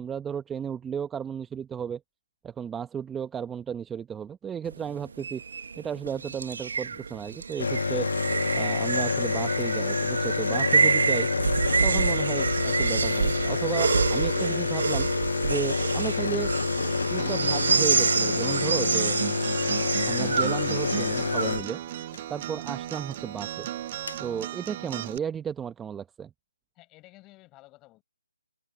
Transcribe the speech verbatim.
আমরা ধরো ট্রেনে উঠলেও কার্বন নিঃসরিত হবে, এখন বাসে উঠলেও কার্বনটা নিঃসরিত হবে। তো এই ক্ষেত্রে আমি ভাবতেছি এটা আসলে এতটা ম্যাটার করতেছে না আর কি। তো এই ক্ষেত্রে আহ, আমরা আসলে বাসেই যাই আর কি, বুঝছো? তো বাসে যদি যাই তখন মনে হয় একটু বেটার হয়। অথবা আমি একটা জিনিস ভাবলাম যে আমরা চাইলে ট্যুরটা ভাগ হয়ে করতে পারি। যেমন ধরো যে আমরা গেলাম ধরো ট্রেনে সবাই মিলে, তারপর আসলাম হচ্ছে বাসে। তো এটা কেমন হয়? এই আইডিটা তোমার কেমন লাগছে? হ্যাঁ, এটা কিন্তু তুমি বেশ ভালো কথা বলছো।